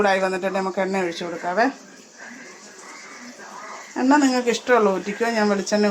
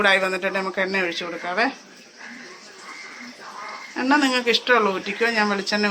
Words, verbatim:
ചൂടായി വന്നിട്ടുണ്ട്. നമുക്ക് എണ്ണ ഒഴിച്ച് കൊടുക്കാവേ. എണ്ണ നിങ്ങൾക്ക് ഇഷ്ടമുള്ള ഊറ്റിക്കോ. ഞാൻ വെളിച്ചെണ്ണ